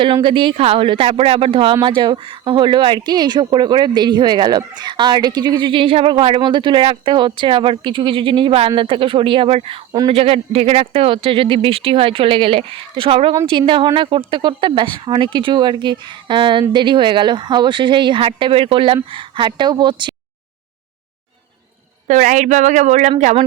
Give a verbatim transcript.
কাঁচা লঙ্কা দিয়েই খাওয়া হলো, তারপরে আবার ধোয়া মাজা হলো আর কি। এইসব করে করে দেরি হয়ে গেল। আর কিছু কিছু জিনিস আবার ঘরের মধ্যে তুলে রাখতে হচ্ছে, আবার কিছু কিছু জিনিস বারান্দা থেকে সরিয়ে আবার অন্য জায়গায় ঢেকে রাখতে হচ্ছে যদি বৃষ্টি হয় চলে গেলে। তো সব রকম চিন্তা ভাবনা করতে করতে ব্যাস অনেক কিছু আর কি দেরি হয়ে গেল। অবশেষে এই হাটটা বের করলাম, হাটটাও পড়ছি। তো রাহির বাবাকে বললাম কেমন